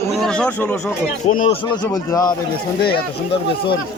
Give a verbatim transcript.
পনেরোশো ষোলোশো পনেরো ষোলোশো বলতে আরে বেসন রে এত সুন্দর বেসন